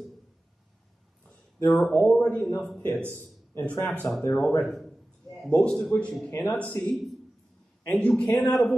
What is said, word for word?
There are already enough pits and traps out there already, most of which you cannot see and you cannot avoid.